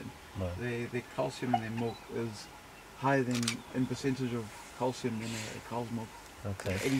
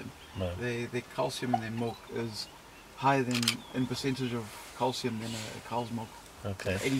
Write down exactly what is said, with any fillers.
Right. The, the calcium in their milk is higher than in percentage of calcium than a, a cow's milk. Okay.